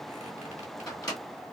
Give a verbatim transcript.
(no speech)